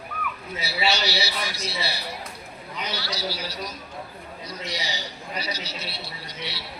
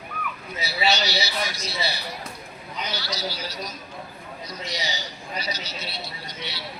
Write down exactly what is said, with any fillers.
இந்த விழாவை ஏற்பாடு செய்த மாணவ செல்வங்களுக்கும் என்னுடைய வணக்கத்தை தெரிவித்துக் கொள்கிறேன்.